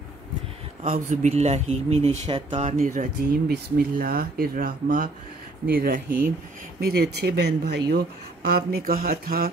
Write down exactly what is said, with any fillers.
औज़ुबिल्लाहि मिनश्शैतानिर्रजीम बिस्मिल्लाहिर्रहमानिर्रहीम। मेरे अच्छे बहन भाइयों, आपने कहा था